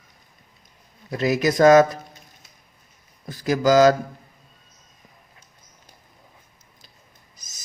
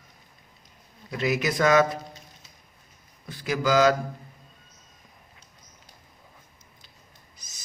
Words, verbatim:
रे के साथ। उसके बाद